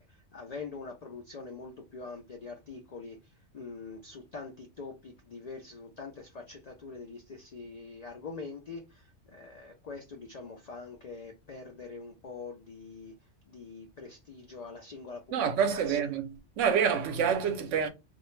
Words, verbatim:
avendo una produzione molto più ampia di articoli mh, su tanti topic diversi, su tante sfaccettature degli stessi argomenti, eh, questo diciamo fa anche perdere un po' di, di prestigio alla singola No, questo è pubblicazione. vero. No, è vero, più che altro ti per-